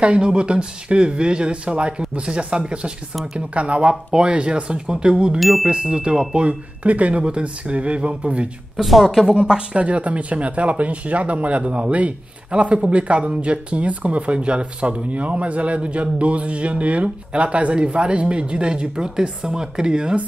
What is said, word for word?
tá aí no botão de se inscrever, já deixa o seu like. Você já sabe que a sua inscrição aqui no canal apoia a geração de conteúdo e eu preciso do teu apoio. Clica aí no botão de se inscrever e vamos pro vídeo. Pessoal, aqui eu vou compartilhar diretamente a minha tela pra gente já dar uma olhada na lei. Ela foi publicada no dia quinze, como eu falei, no Diário Oficial da União, mas ela é do dia doze de janeiro. Ela traz ali várias medidas de proteção à criança